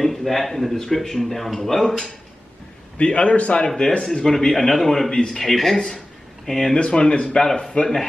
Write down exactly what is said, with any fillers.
Link to that in the description down below. The other side of this is going to be another one of these cables, and this one is about a foot and a